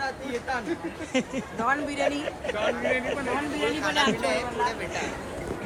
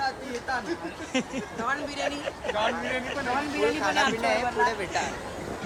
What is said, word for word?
non biryani non biryani पण आमच्या